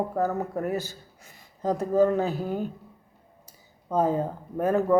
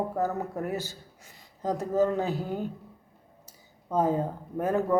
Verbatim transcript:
ਕਰਮ ਕਰੇ ਸਤਿਗੁਰ ਨਹੀਂ ਪਾਇਆ। ਬਿਨ ਗੁਰ